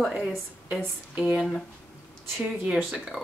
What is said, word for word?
is is in two years ago.